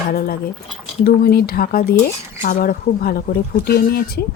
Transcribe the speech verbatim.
ভালো লাগে। দু মিনিট ঢাকা দিয়ে আবার খুব ভালো করে ফুটিয়ে নিয়েছি।